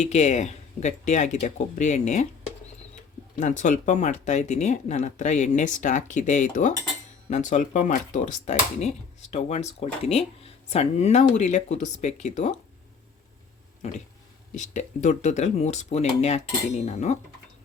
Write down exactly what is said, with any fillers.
ಹೀಗೆ ಗಟ್ಟಿಯಾಗಿದೆ ಕೊಬ್ಬರಿ ಎಣ್ಣೆ. ನಾನು ಸ್ವಲ್ಪ ಮಾಡ್ತಾಯಿದ್ದೀನಿ. ನನ್ನ ಹತ್ರ ಎಣ್ಣೆ ಸ್ಟಾಕ್ ಇದೆ. ಇದು ನಾನು ಸ್ವಲ್ಪ ಮಾಡಿ ತೋರಿಸ್ತಾ ಇದ್ದೀನಿ. ಸ್ಟವ್ ಅಂಟಿಸ್ಕೊಳ್ತೀನಿ. ಸಣ್ಣ ಉರಿಲೇ ಕುದಿಸ್ಬೇಕಿದು. ನೋಡಿ ಇಷ್ಟೇ, ದೊಡ್ಡದ್ರಲ್ಲಿ ಮೂರು ಸ್ಪೂನ್ ಎಣ್ಣೆ ಹಾಕಿದ್ದೀನಿ ನಾನು.